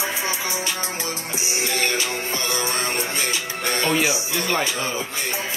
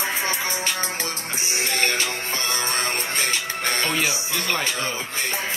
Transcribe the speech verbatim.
Oh yeah, it's like uh